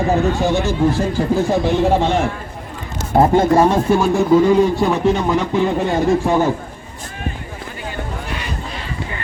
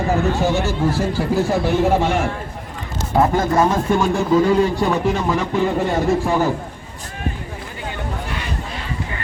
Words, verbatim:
हार्दिक स्वागत आहे भूषण छत्रीसाहेब बैलगाडा मालक आपल्या ग्रामस्थ मंडळ बोनिवली यांच्या वतीने मनपूर्वक हार्दिक स्वागत।